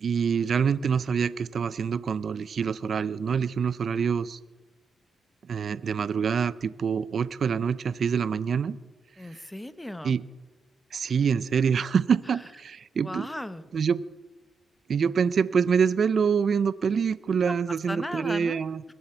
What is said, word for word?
y realmente no sabía qué estaba haciendo cuando elegí los horarios, ¿no? Elegí unos horarios, eh, de madrugada, tipo ocho de la noche a seis de la mañana. ¿En serio? Y sí, en serio. Y pu Guau. pues yo y yo pensé, pues me desvelo viendo No películas, pasa haciendo nada, ¿no? tareas.